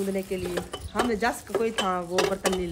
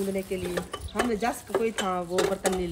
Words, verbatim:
गूंदने के लिए। हमने जस का कोई था वो बर्तन ले